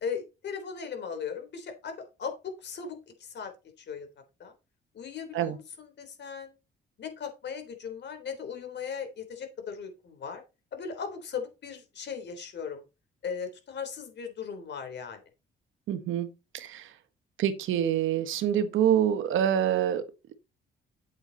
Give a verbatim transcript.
Eee, telefonu elime alıyorum. Bir şey abi abuk sabuk iki saat geçiyor yatakta. Uyuyabiliyor Evet. musun desen, ne kalkmaya gücüm var ne de uyumaya yetecek kadar uykum var. Ya, böyle abuk sabuk bir şey yaşıyorum. Eee, tutarsız bir durum var yani. Hı hı. Peki, şimdi bu, eee